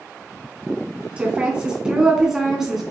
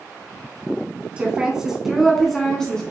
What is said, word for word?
Sir Francis threw up his arms and